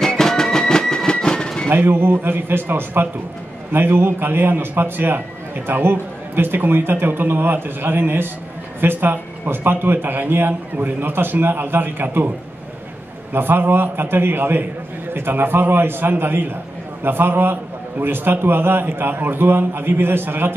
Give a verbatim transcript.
Nahi dugu herri festa ospatu, nahi dugu kalean ospatzea, eta guk beste komunitate autonoma bat ez garenez, festa ospatu eta gainean gure nortasuna aldarrikatu. Nafarroa kateri gabe, eta Nafarroa izan dadila. Nafarroa gure estatua da eta orduan adibidez zergatik